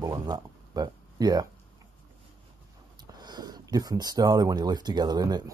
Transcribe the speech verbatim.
and that, but yeah, different styling when you live together, isn't it?